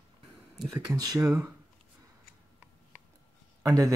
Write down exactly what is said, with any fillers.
if I can show, under the